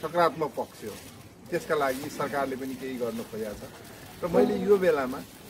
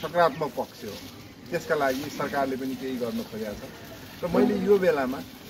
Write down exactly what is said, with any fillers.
सकारात्मक पक्ष हो। त्यसका लागि सरकारले पनि केही गर्न खोजेको छ र मैले यो बेलामा